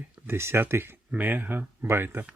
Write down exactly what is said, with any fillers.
мегабайта.